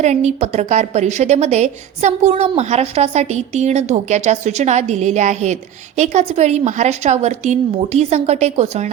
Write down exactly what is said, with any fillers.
यांनी पत्रकार परिषदेमध्ये संपूर्ण महाराष्ट्रासाठी तीन धोक्याच्या सूचना दिलेल्या आहेत। एकाच वेळी महाराष्ट्रावर तीन मोठी संकटे कोसळणार